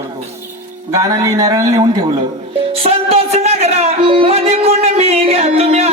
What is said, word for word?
गाणं लिहिणाऱ्याला लिहून ठेवलं. संतोष नगरा मध्ये कुंड मी घ्या तुम्ही